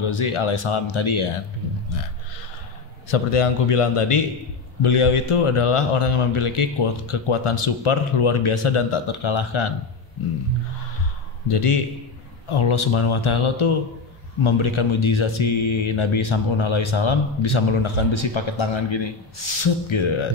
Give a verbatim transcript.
Ghazi alaihissalam tadi ya. Nah, seperti yang aku bilang tadi, beliau itu adalah orang yang memiliki kekuatan super luar biasa dan tak terkalahkan. Hmm. Jadi Allah Subhanahu Wa Taala tuh memberikan mujizat si Nabi Sam'un alaihissalam bisa melunakkan besi pakai tangan gini, set gitu.